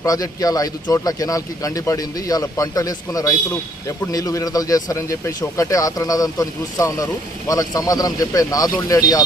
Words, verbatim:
ప్రాజెక్ట్కి ఇవాళ ఐదు చోట్ల కెనాల్కి గండిపడింది. ఇవాళ పంటలు వేసుకున్న రైతులు ఎప్పుడు నీళ్లు విడుదల చేస్తారని చెప్పేసి ఒకటే ఆత్రనాదంతో చూస్తూ ఉన్నారు. వాళ్ళకి సమాధానం చెప్పే నాదుడు లేడు.